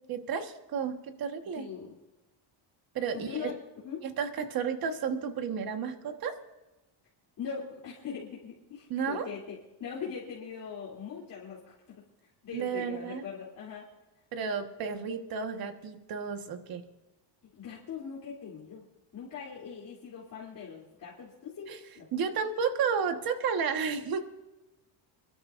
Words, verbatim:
Qué trágico, qué terrible. Sí. Pero, ¿y, Yo, e- ¿y ujú. estos cachorritos son tu primera mascota? No, no, ya ¿No? he, te- no, ya he tenido muchas mascotas De desde que me verdad. acuerdo. Ajá. Pero perritos, gatitos, ¿o qué? Gatos nunca he tenido. Nunca he, he- he sido fan de los gatos. ¿Tú sí? No. Yo tampoco, chócala.